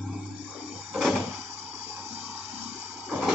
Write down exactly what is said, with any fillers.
(no speech)